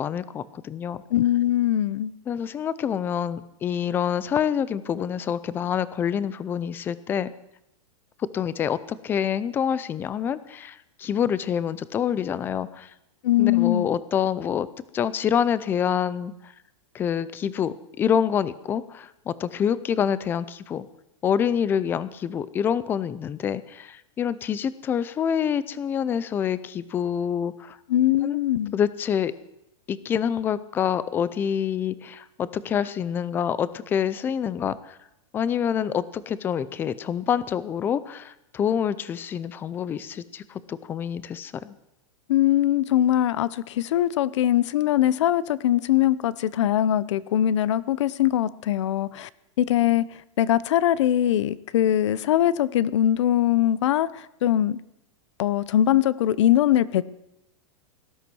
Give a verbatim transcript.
많을 것 같거든요. 음. 그래서 생각해 보면 이런 사회적인 부분에서 그렇게 마음에 걸리는 부분이 있을 때 보통 이제 "어떻게 행동할 수 있냐?" 하면 기부를 제일 먼저 떠올리잖아요. 근데 뭐 음. 어떤 뭐 특정 질환에 대한 그 기부 이런 건 있고 어떤 교육기관에 대한 기부, 어린이를 위한 기부 이런 거는 있는데 이런 디지털 소외 측면에서의 기부는 음. 도대체 있긴 한 걸까? 어디 어떻게 할 수 있는가? 어떻게 쓰이는가? 아니면은 어떻게 좀 이렇게 전반적으로 도움을 줄 수 있는 방법이 있을지 그것도 고민이 됐어요. 음 정말 아주 기술적인 측면에 사회적인 측면까지 다양하게 고민을 하고 계신 것 같아요. 이게 내가 차라리 그 사회적인 운동과 좀 어 전반적으로 인원을 배